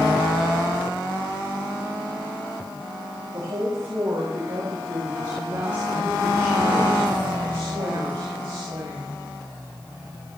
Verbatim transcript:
The whole floor of the amphitheater is massive.